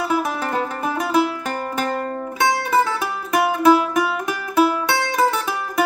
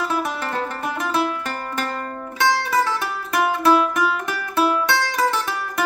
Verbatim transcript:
(no speech)